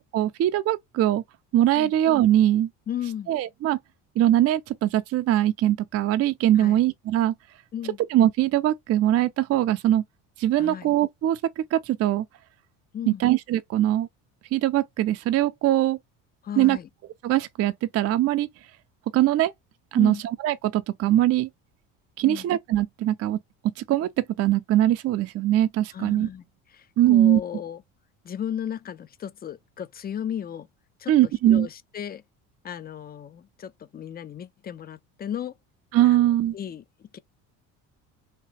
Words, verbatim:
こうフィードバックをもらえるようんうん。うにうん。して、ま、いろんなね、ちょっと雑な意見とか悪い意見でもはい。いいから、うん。ちょっとでもフィードバックもらえた方が、その、自分のはい。こう創作活動にうん。対するこのフィードバックでそれをこう、ね、なんかはい。忙しくやってたらあんまり他のね、あの、しうん。ょうもないこととかあんまり気にしうん。なくなって、なんかお落ち込むってことはなくなりそうですよね、確はかに。い。うんうん。こう、自分の中の一つ、こう強みをちょっうんうん。と披露して、あの、ちょっとみんなに見てもらっての、ああの、あ。いい意見